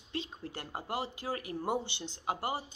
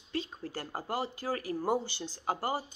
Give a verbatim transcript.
speak with them about your emotions, about